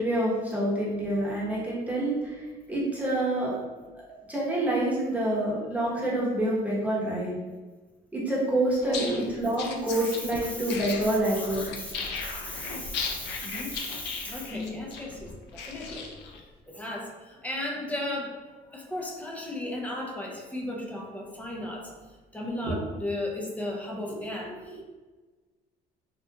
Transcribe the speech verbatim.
of South India, and I can tell it's uh, Chennai lies in the long side of Bay of Bengal, right? It's a coastal, it's long coastline to Bengal as well. Mm-hmm. Okay, yes, yes, yes, definitely. It has. And uh, of course, culturally and art wise, if we were to talk about fine arts, Tamil Nadu uh, is the hub of that.